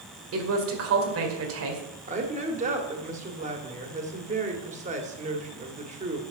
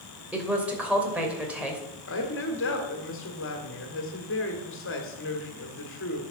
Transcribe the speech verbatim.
It was to cultivate her taste. I have no doubt that Mister Vladimir has a very precise notion of the true